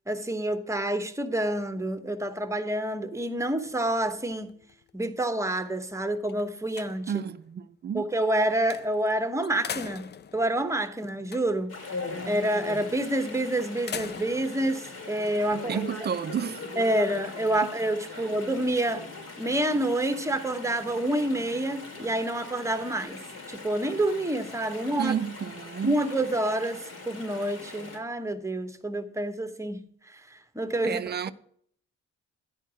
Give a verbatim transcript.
assim, eu tá estudando, eu tá trabalhando, e não só, assim, bitolada, sabe, como eu fui antes. Uhum. Porque eu era, eu era uma máquina, eu era uma máquina, juro. Era, era business, business, business, business. É, eu o tempo todo. Era, eu, eu, tipo, eu dormia meia-noite, acordava uma e meia, e aí não acordava mais. Tipo, eu nem dormia, sabe, uma hora. Uhum. Uma, duas horas por noite. Ai, meu Deus, quando eu penso assim, no que eu É, já. não.